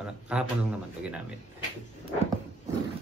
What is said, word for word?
Kahapon lang naman ito ginamit.